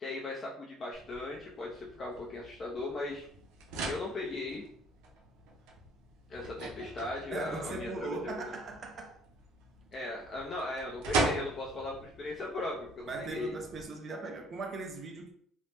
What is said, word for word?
que aí vai sacudir bastante, pode ser ficar um pouquinho assustador, mas eu não peguei essa tempestade. É, você pulou. É, não, é, eu não peguei, eu não posso falar por experiência própria. Mas teve outras pessoas que já pegaram. Como aqueles vídeos